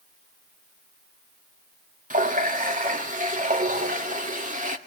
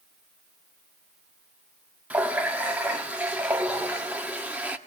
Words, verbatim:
(no speech)